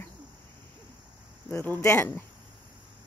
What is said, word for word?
little den.